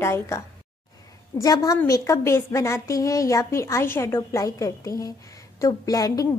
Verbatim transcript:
निपटाएगा। जब हम makeup base बनाते हैं या फिर आई शेडो अप्लाई करते हैं तो ब्लेंडिंग